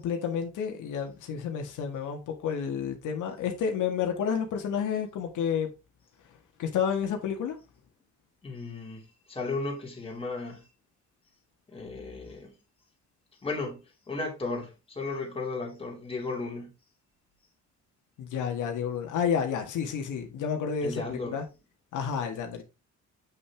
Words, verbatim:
completamente, ya sí se me, se me va un poco el tema. Este, ¿me, me recuerdas los personajes como que, que estaban en esa película? Mm, sale uno que se llama... Eh, bueno, un actor, solo recuerdo al actor, Diego Luna. Ya, ya, Diego Luna. Ah, ya, ya, sí, sí, sí, ya me acordé de El esa Django. película. Ajá, el de Android.